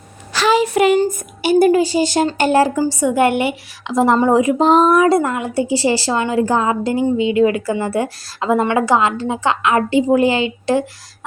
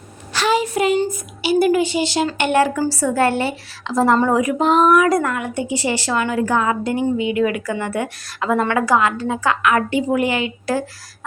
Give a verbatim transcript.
Hi friends, എന്തുണ്ട് വിശേഷം? എല്ലാവർക്കും സുഖമല്ലേ? അപ്പോൾ നമ്മൾ ഒരുപാട് നാളത്തേക്ക് ശേഷമാണ് ഒരു ഗാർഡനിങ് വീഡിയോ എടുക്കുന്നത്. അപ്പോൾ നമ്മുടെ ഗാർഡനൊക്കെ അടിപൊളിയായിട്ട്